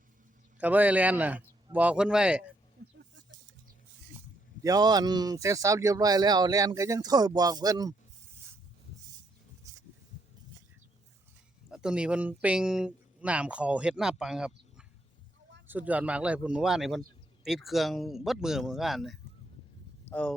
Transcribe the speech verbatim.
ถ้าบ่ได้เรียนน่ะบอกเพิ่นไว้เดี๋ยวอันเสร็จสับเรียบร้อยแล้วเรียนก็ยังโทรบอกเพิ่นตัวนี้เพิ่นเป่งน้ำเข้าเฮ็ดหน้าปังครับสุดยอดมากเลยเพิ่นเมื่อวานนี่เพิ่นติดเครื่องเบิดมื้อเมื่อวานนี่เอา